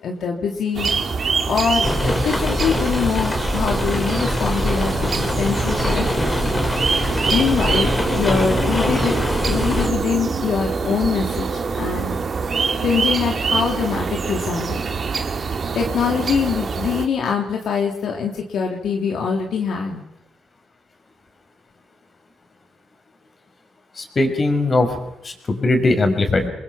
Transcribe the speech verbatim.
uh, the busy, or physically anymore, how do you respond to your potential solution? Meanwhile, you're reading within your own message and cringing at how dramatic you sound. Technology really amplifies the insecurity we already had. Speaking of stupidity amplified,